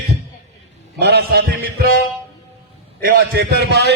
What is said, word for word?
મારા સાથી મિત્ર એવા ચેતરભાઈ